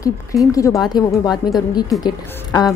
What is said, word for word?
कि क्रीम की जो बात है वो मैं बाद में करूँगी, क्योंकि